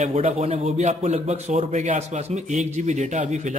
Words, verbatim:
Vodafone है वो भी आपको लगभग सौ रुपए के आसपास में एक जीबी डेटा अभी फिलहाल